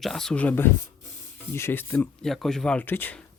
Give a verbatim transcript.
czasu, żeby dzisiaj z tym jakoś walczyć.